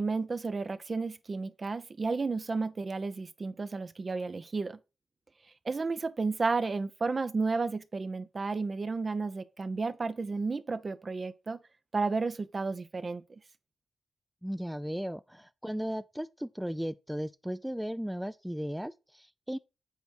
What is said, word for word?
Documentos sobre reacciones químicas y alguien usó materiales distintos a los que yo había elegido. Eso me hizo pensar en formas nuevas de experimentar y me dieron ganas de cambiar partes de mi propio proyecto para ver resultados diferentes. Ya veo. Cuando adaptas tu proyecto después de ver nuevas ideas, ¿en